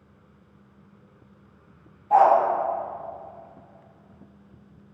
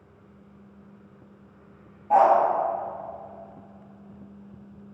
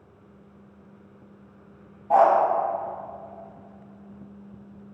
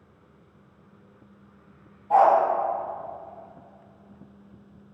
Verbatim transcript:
(no speech)